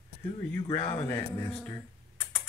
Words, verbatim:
Who are you growling at, mister?